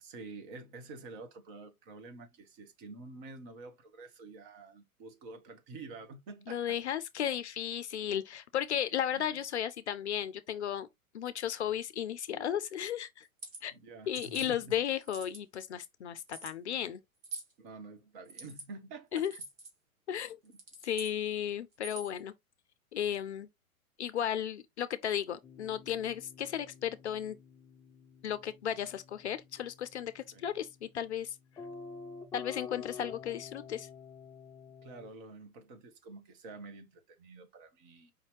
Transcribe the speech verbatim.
Sí, e- ese es el otro pro- problema, que si es que en un mes no veo progreso, ya busco otra actividad. Lo dejas, qué difícil, porque la verdad yo soy así también, yo tengo muchos hobbies iniciados Ya, y, y los dejo y pues no, es- no está tan bien. no, no está bien. Sí, pero bueno. Em, igual lo que te digo, no tienes que ser experto en lo que vayas a escoger, solo es cuestión de que Sí, explores y tal vez, tal vez encuentres algo que disfrutes. claro, lo importante es como que sea medio entretenido para mí.